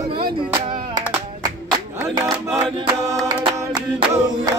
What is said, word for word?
Mani dara, ana mani dara,